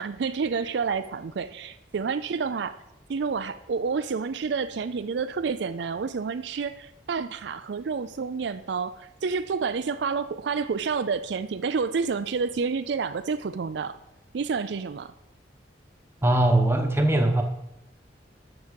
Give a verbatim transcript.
这个说来惭愧，喜欢吃的话，其实我还我我喜欢吃的甜品真的特别简单，我喜欢吃蛋挞和肉松面包，就是不管那些花里胡花里胡哨的甜品，但是我最喜欢吃的其实是这两个最普通的。你喜欢吃什么？哦，我甜品的话。